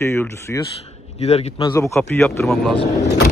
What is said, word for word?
Eylülcüsüyüz. Gider gitmez de bu kapıyı yaptırmam lazım.